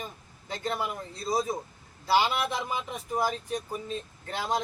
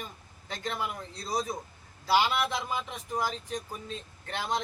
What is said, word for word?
దగ్గర మనం ఈరోజు దానా ధర్మ ట్రస్ట్ వారిచ్చే కొన్ని గ్రామాల